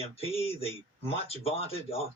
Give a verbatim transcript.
M P, the much vaunted